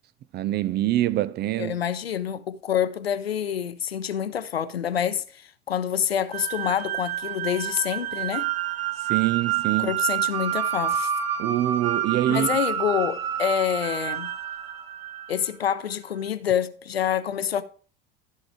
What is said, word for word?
Anemia Eu batendo. imagino, o corpo deve sentir muita falta, ainda mais quando você é acostumado com aquilo desde sempre, né? Sim, O sim. corpo sente muita falta. O, e Mas aí, aí, Gu, é, esse papo de comida já começou